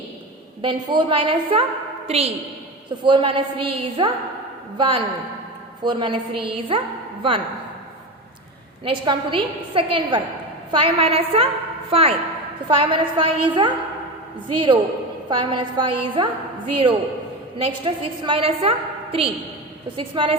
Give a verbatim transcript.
Then four minus uh, three. So four minus three is uh, one. four minus three is uh, one. Next come to the second one. five minus uh, five. So five minus five is uh, zero. five minus five is uh, zero. Next uh, six minus uh, three. So six minus